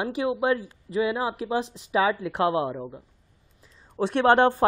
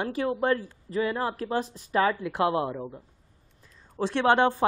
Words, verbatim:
one के ऊपर जो है ना आपके पास स्टार्ट लिखा हुआ आ रहा होगा, उसके बाद आप